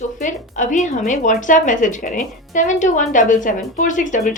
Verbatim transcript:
तो फिर अभी हमें व्हाट्सएप मैसेज करें seven to one double seven four six double